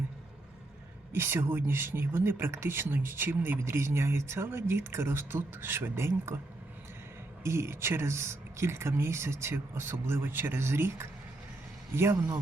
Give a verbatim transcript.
і сьогоднішній, вони практично нічим не відрізняються, але дітки ростуть швиденько. І через кілька місяців, особливо через рік, явно